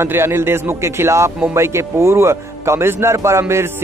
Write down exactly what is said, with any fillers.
मंत्री अनिल देशमुख के खिलाफ मुंबई के पूर्व कमिश्नर परमवीर